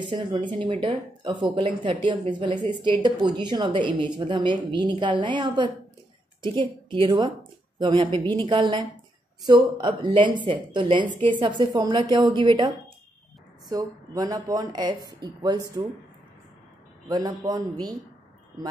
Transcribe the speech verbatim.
Twenty centimetre और focal length thirty और principal axis. State the position of the image, मतलब हमें we निकालना है यहाँ पर, ठीक है, क्लियर हुआ। तो हमें यहाँ पे वी निकालना है। सो so, अब लेंस है तो लेंस के हिसाब से फॉर्मूला क्या होगी बेटा, so one upon F equals to one upon we